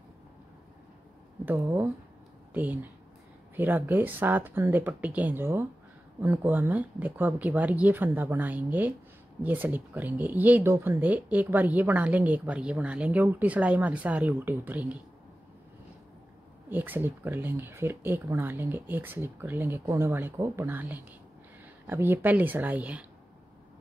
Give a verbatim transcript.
दो तीन, फिर आगे सात फंदे पट्टी के हैं जो उनको हम देखो अब की बार ये फंदा बनाएंगे, ये स्लिप करेंगे, ये दो फंदे एक बार ये बना लेंगे एक बार ये बना लेंगे, उल्टी सिलाई हमारी सारी उल्टी उतरेंगी। एक स्लिप कर लेंगे, फिर एक बना लेंगे, एक स्लिप कर लेंगे, कोने वाले को बना लेंगे। अब ये पहली सिलाई है,